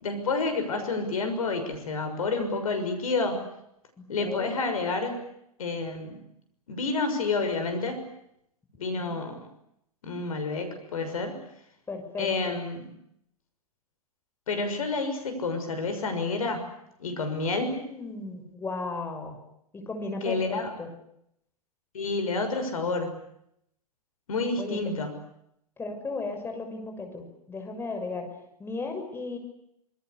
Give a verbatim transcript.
Después de que pase un tiempo y que se evapore un poco el líquido, le podés agregar eh, vino, sí, obviamente. Vino, un Malbec, puede ser. Perfecto. Eh, pero yo la hice con cerveza negra y con miel, Wow. Y combina que le perfecto. da, sí, le da otro sabor, muy Oye, distinto. creo que voy a hacer lo mismo que tú. Déjame agregar miel y